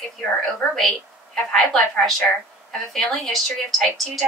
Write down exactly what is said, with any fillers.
if you are overweight, have high blood pressure, have a family history of type two diabetes,